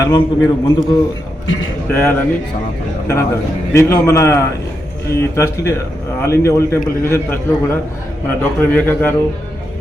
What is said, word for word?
ధర్మంకు మీరు ముందుకు చేయాలని సనాతన దీంట్లో మన ఈ trust all India old temple revision ట్రస్ట్లో కూడా మన డాక్టర్ వివేక గారు